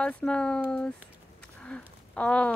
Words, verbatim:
Cosmos. Oh.